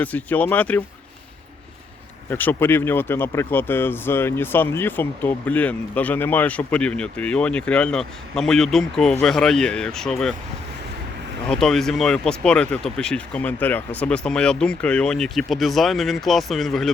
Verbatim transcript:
тридцять кілометрів. Якщо порівнювати, наприклад, з Nissan Leaf, то, блін, навіть немає що порівнювати. Іонік реально, на мою думку, виграє. Якщо ви готові зі мною поспорити, то пишіть в коментарях. Особисто моя думка, Іонік і по дизайну він класно, він виглядає.